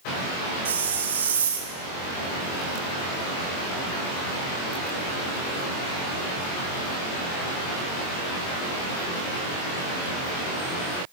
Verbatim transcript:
(no speech)